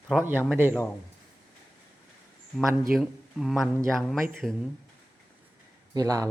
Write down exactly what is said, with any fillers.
เพราะยังไม่ได้ลองมันยังมันยังไม่ถึงเวลา